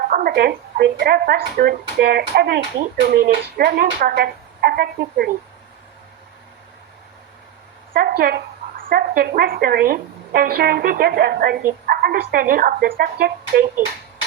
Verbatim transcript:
competence, which refers to their ability to manage learning process effectively. Subject subject mastery, ensuring teachers have a deep understanding of the subject they teach.